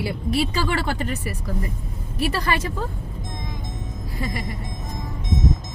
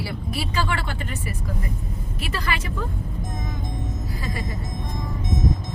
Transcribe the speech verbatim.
గీత్క కూడా కొత్త డ్రెస్ వేసుకుంది. గీత హాయ్ చెప్పు.